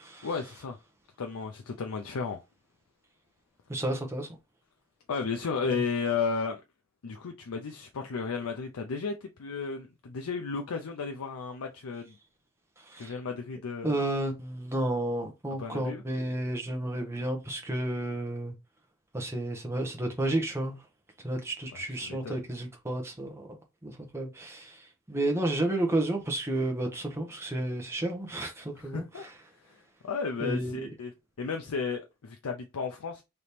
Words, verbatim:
Ouais, c'est ça. Totalement, c'est totalement différent. Mais ça reste intéressant. Ouais, bien sûr. Et euh, du coup, tu m'as dit que tu supportes le Real Madrid. T'as déjà été, euh, t'as déjà eu l'occasion d'aller voir un match euh, du Real Madrid euh, Euh, non, pas au encore, Bernabéu? mais j'aimerais bien parce que ah, c'est, c'est ma- ça doit être magique, tu vois. T'es là, tu, tu, Bah, tu tu chantes m'étonnes. avec les ultras, ça, ça doit être incroyable. Mais non, j'ai jamais eu l'occasion parce que, bah, tout simplement parce que c'est c'est cher, hein, tout simplement. Ouais, bah, Et c'est... Et même, c'est... vu que t'habites pas en France.